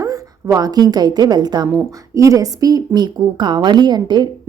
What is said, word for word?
వాకింగ్కి అయితే వెళ్తాము. ఈ రెసిపీ మీకు కావాలి అంటే